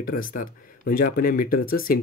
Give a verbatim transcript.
Metre असतात. म्हणजे आपण या मीटरचं